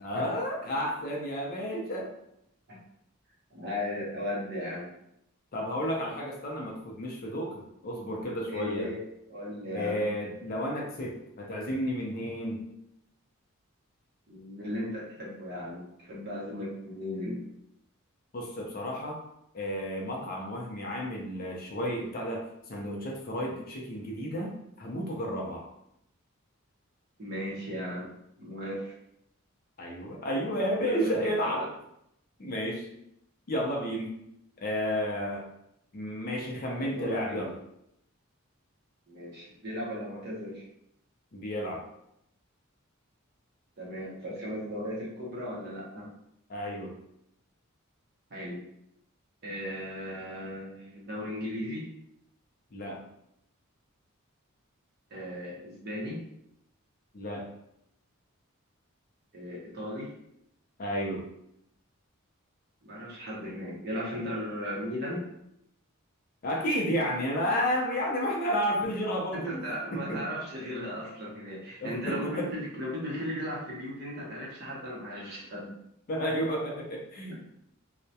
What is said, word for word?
اه احسن يا باشا. ايوه ودي يا عم. طب هقول لك على حاجه، استنى ما تاخدنيش في دوكا، اصبر كده شويه. ايه قول لي يا عم. آه لو انا كسبت هتعزمني منين؟ من اللي انت تحبه يا عم، تحب اعزمك منين؟ بص بصراحه، آه مطعم وهمي عامل شويه بتاع ده سندوتشات فرايد تشيكن جديده، هموت واجربها. ماشي يا عم، موافق. ايوه ايوه يا باشا العب. ماشي، يلا بينا. آه ماشي، خمنت قول لاعب، لي. يلا. ماشي، بيلعب ولا معتزل؟ بيلعب. تمام، في الخمس دوريات الكبرى ولا لا؟ ايوه. حلو. آه دوري انجليزي؟ لا. آه اسباني؟ لا. آه ايطالي؟ ايوه. ما اعرفش حد هناك بيلعب في انتر ميلان. اكيد يعني ما يعني ما احنا عارفين غيرها انت برضه. بتاع... ما تعرفش غيرها اصلا هناك. انت لو قلت لك لو جيت قلت لي بيلعب في اليوفي انت ما تعرفش حد، انا ما اعرفش حد. ايوه.